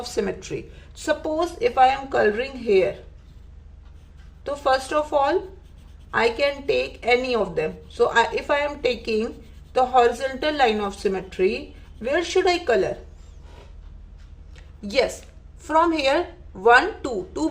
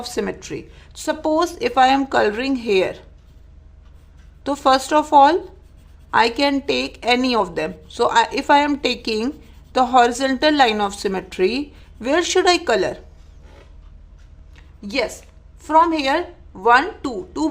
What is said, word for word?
of symmetry. Suppose if I am coloring here, so first of all I can take any of them. So I, if I am taking the horizontal line of symmetry, where should I color? Yes, from here one, two, two